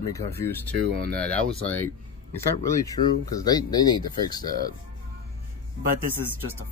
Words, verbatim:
Me confused too on that. I was like, is that really true? Because they, they need to fix that. But this is just a